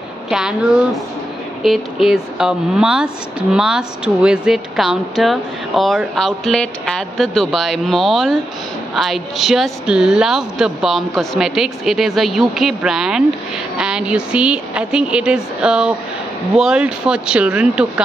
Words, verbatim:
candles. It is a must must visit counter or outlet at the Dubai Mall. I just love the Bomb Cosmetics. It is a U K brand, and you see, I think it is a world for children to come.